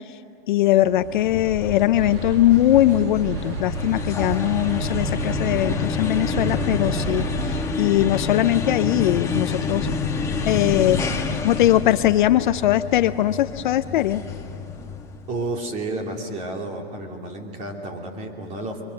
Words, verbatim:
y de verdad que eran eventos muy, muy bonitos. Lástima que ya no, no se ve esa clase de eventos en Venezuela, pero sí, y no solamente ahí, nosotros, eh, como te digo, perseguíamos a Soda Stereo. ¿Conoces a Soda Stereo? Uh, sí, demasiado. A mi mamá le encanta. Una, me- uno de los